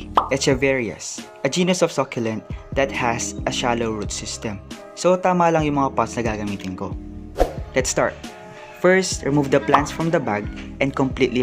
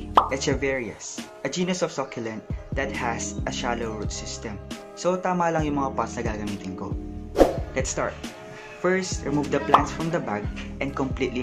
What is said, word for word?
Echeverias, a genus of succulent that has a shallow root system. So tama lang yung mga pots na gagamitin ko. Let's start. First, remove the plants from the bag and completely